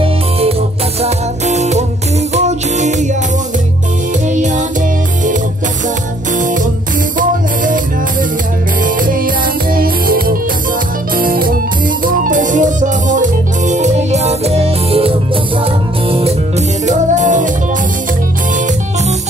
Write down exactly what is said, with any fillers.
quiero casar contigo, chiquilla bonita. Ella me quiero casar contigo, la reina de mi alma. Ella me quiero casar contigo, preciosa morena. Ella me quiero casar contigo, de la